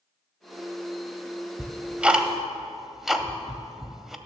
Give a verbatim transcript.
(no speech)